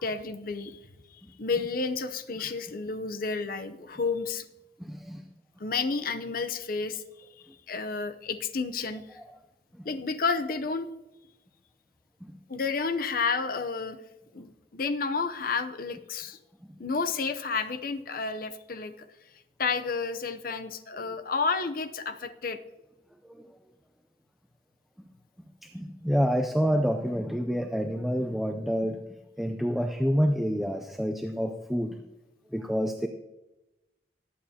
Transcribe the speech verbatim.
terribly. Millions of species lose their life, homes. Many animals face uh, extinction, like because they don't they don't have uh, they now have like s- no safe habitat uh, left, like tigers, elephants, uh, all gets affected. Yeah, I saw a documentary where animals wandered into a human area searching of food because they